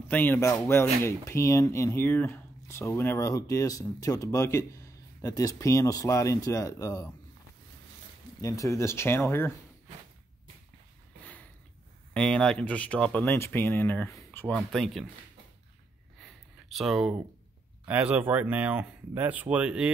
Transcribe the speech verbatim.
thinking about welding a pin in here, so whenever I hook this and tilt the bucket, that this pin will slide into that uh, into this channel here, and I can just drop a linchpin in there. That's what I'm thinking. So as of right now, that's what it is.